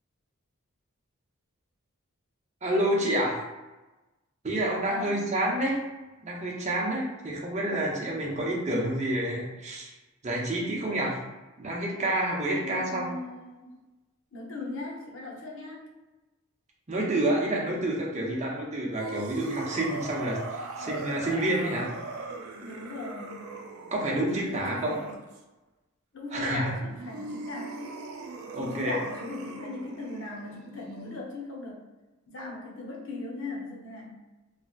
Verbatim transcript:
Alo chị à, ý là ông đang hơi chán đấy, đang hơi chán đấy, thì không biết là chị em mình có ý tưởng gì để giải trí tí không nhỉ? Đang hết ca, vừa hết ca xong. Ừm, nối từ nhá, chị bắt đầu trước nhá. Nối từ á, ý là nối từ theo kiểu gì ta? Nối từ là kiểu ví dụ như học sinh xong là sinh sinh viên ấy hả? Đúng rồi. Có phải đúng chính tả không? Đúng chính tả chị, phải đúng chính tả. Ok, Chính tả thì là những cái từ nào mà chị có thể nối được chứ không được ra một cái từ bất kỳ đâu nha. Ví dụ như này.